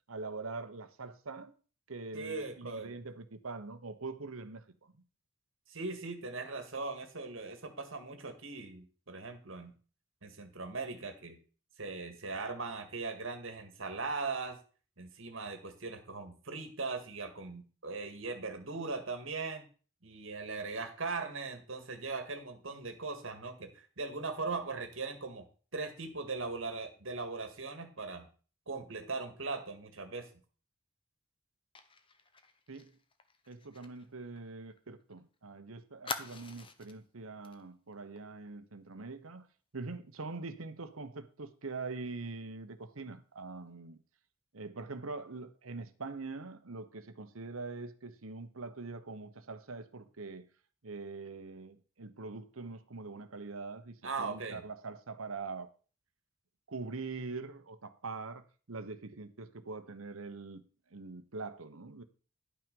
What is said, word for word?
a elaborar la salsa que el, Sí, el co- ingrediente principal, ¿no? Como puede ocurrir en México, ¿no? sí, sí, tenés razón. Eso, lo- eso pasa mucho aquí, por ejemplo, en, en Centroamérica, que se, se arman aquellas grandes ensaladas encima de cuestiones que son fritas y, ya con, eh, y es verdura también. Y le agregas carne, entonces lleva aquel montón de cosas, ¿no? Que de alguna forma pues requieren como tres tipos de, elabora- de elaboraciones para completar un plato muchas veces. Sí, es totalmente cierto. Ah, yo esta- ha sido también mi experiencia por allá en Centroamérica. Ujú. Son distintos conceptos que hay de cocina. Am, eh, por ejemplo, lo- en España lo que se considera es que si un plato lleva como mucha salsa es porque eh, el producto no es como de buena calidad y se Ah, suele ok. usar la salsa para cubrir o tapar las deficiencias que pueda tener el, el plato, ¿no?